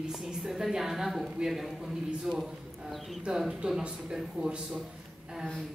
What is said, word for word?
di sinistra italiana con cui abbiamo condiviso uh, tutto, tutto il nostro percorso. Um,